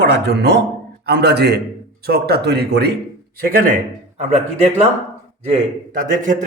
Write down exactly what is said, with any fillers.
করার জন্য আমরা যে ছকটা তৈরি করি সেখানে আমরা কি দেখলাম যে তাদের ক্ষেত্রে